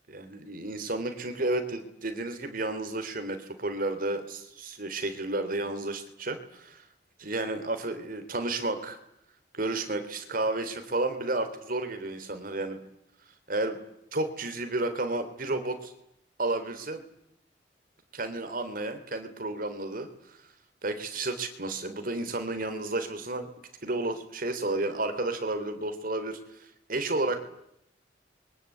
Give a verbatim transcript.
Yani insanlık çünkü evet de- dediğiniz gibi yalnızlaşıyor metropollerde, s- şehirlerde yalnızlaştıkça. Yani afe- tanışmak, görüşmek, işte kahve içmek falan bile artık zor geliyor insanlar. Yani eğer çok cüzi bir rakama bir robot alabilse kendini anlayan, kendi programladığı belki hiç dışarı çıkması. Bu da insanların yalnızlaşmasına gitgide ola- şey sağlar. Yani arkadaş olabilir, dost olabilir, eş olarak